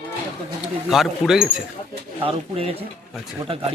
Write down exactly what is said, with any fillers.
কার পুড়ে গেছে? কার পুড়ে গেছে। আচ্ছা, ওটা গাড়ি